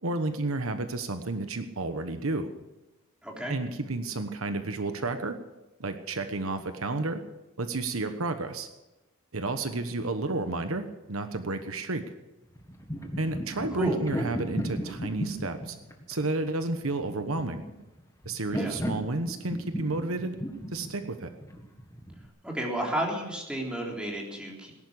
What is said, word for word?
or linking your habit to something that you already do. Okay. And keeping some kind of visual tracker, like checking off a calendar, lets you see your progress. It also gives you a little reminder not to break your streak. And try breaking your habit into tiny steps so that it doesn't feel overwhelming. A series of Yeah. small wins can keep you motivated to stick with it. Okay, well, how do you stay motivated to keep